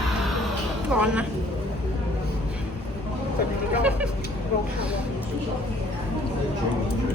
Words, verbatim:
ร้อนนะแต่ในนี้ก็ร้อนค่ะ